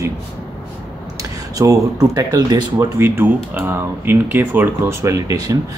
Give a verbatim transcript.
So to tackle this, what we do uh, in K-fold cross validation,